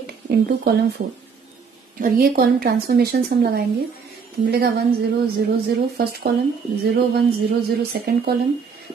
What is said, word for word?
into column four, और ये column transformation हम लगाएंगे तो मिलेगा one zero zero zero first column, zero one zero zero second column,